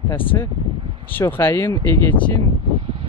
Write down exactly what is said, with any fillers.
Sho'xayim, egechim